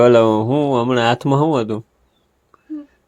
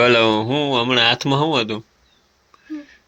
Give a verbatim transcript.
hello હું હમણાં હાથમાં શું હતું